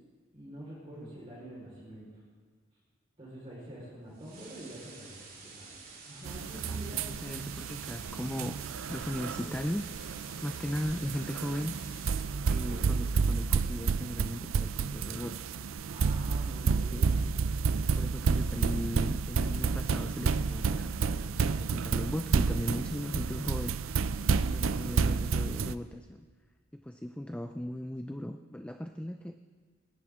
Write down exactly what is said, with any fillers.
y no recuerdo si el año de nacimiento. Entonces ahí se hace una tómbola y ya se hace. Es diferente porque acá, como los universitarios, más que nada la gente joven, eh, son los que son escogidos generalmente para el control de votos. Por eso que el año pasado se les llamó para contar los votos y también muchísima gente joven de, de votación. Y pues sí, fue un trabajo muy muy duro. La parte en la que